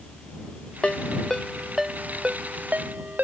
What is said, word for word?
(no speech)